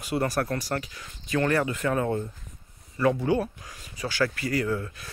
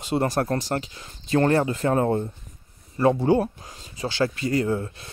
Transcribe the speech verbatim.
morceaux d'un cinquante-cinq qui ont l'air de faire leur, euh, leur boulot, hein. Sur chaque pied, euh,